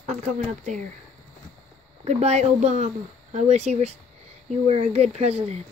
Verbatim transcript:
I'm coming up there. Goodbye, Obama. I wish you were, you were a good president.